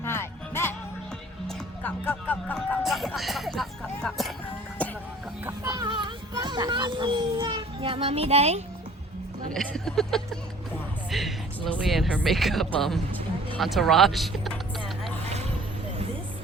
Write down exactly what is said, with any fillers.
ใช่แม่กลับกลับกลับกลับกลับกลับกลับกลับกลับกลับกลับกลับyeah mommy day Louie and her makeup um entourage